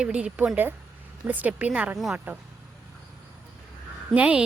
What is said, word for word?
ഇവിടെ ഇരിപ്പുണ്ട്. നമ്മൾ സ്റ്റെപ്പിൽ നിന്ന് ഇറങ്ങും കേട്ടോ. ഞാൻ